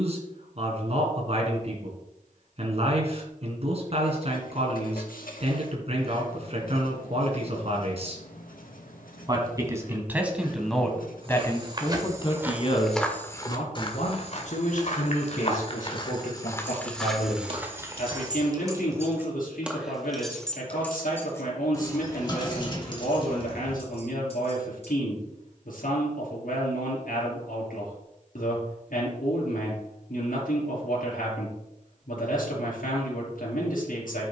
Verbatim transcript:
are law-abiding people, and life in those Palestine colonies tended to bring out the fraternal qualities of our race. But it is interesting to note that in over thirty years, not one Jewish criminal case was reported from forty-five village. As we came limping home through the streets of our village, I caught sight of my own Smith and Wesson revolver in the hands of a mere boy of fifteen, the son of a well-known Arab outlaw. The an old man knew nothing of what had happened, but the rest of my family were tremendously excited.